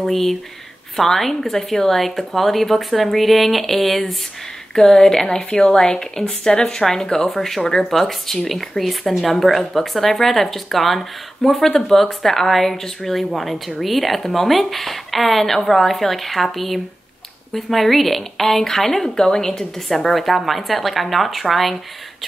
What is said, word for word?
fine, because I feel like the quality of books that I'm reading is good, and I feel like instead of trying to go for shorter books to increase the number of books that I've read, I've just gone more for the books that I just really wanted to read at the moment. And overall I feel like happy with my reading, and kind of going into December with that mindset, like I'm not trying to